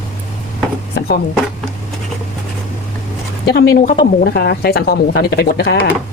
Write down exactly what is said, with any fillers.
สันคอหมูจะทำเมนูข้าวต้มหมูนะคะใช้สันคอหมูค่ะนี่จะไปบดนะคะ